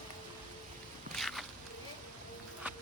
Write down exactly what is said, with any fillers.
(no speech)